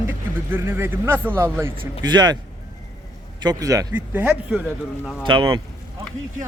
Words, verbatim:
Dik gibi birini verdim. Nasıl Allah için? Güzel. Çok güzel. Bitti. Hep söyle durun lan abi. Tamam. Hakiki